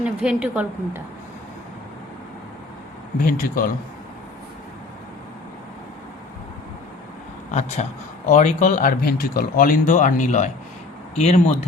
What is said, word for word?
Ventricle কোনটা? Ventricle. আচ্ছা, oracle আর ventricle, অলিন্দ আর নিলয়, এর মধ্যে